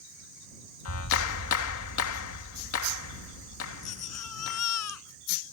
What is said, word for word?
(no speech)